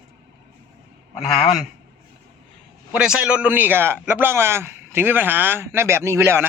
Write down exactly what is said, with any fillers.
ปัญหามันผู้ใดใส่รถรุ่นนี้ก็รับรองว่าถึงมีปัญหาในแบบนี้อยู่แล้วนะ